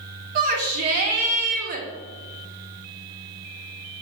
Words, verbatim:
For shame!